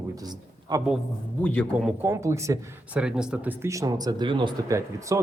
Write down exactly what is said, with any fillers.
або в будь-якому комплексі середньостатистичному це дев'яносто п'ять відсотків.